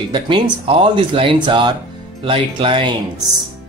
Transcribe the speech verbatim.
That means all these lines are light lines.